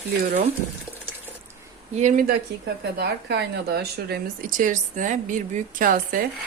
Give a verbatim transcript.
Ekliyorum. yirmi dakika kadar kaynadı aşuremiz. İçerisine bir büyük kase